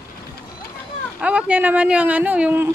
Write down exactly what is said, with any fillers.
Hawak niya naman yung ano, yung